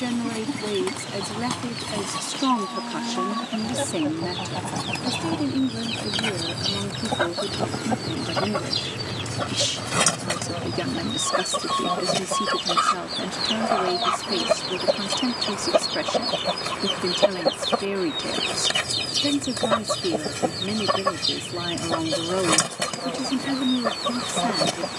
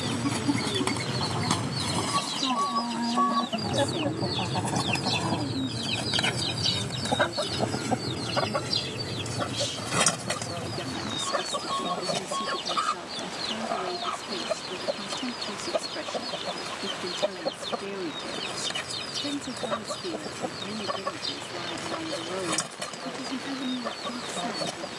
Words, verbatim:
Demo plays as rapid as strong percussion in the same metal. It stayed in England for years among people who didn't speak English. The young man disgusted him as he seated himself and turned away his face with a contemptuous expression. He'd been telling us fairy tales. Spencer Glasfield and many villages lie along the road, which is an avenue of pink sand with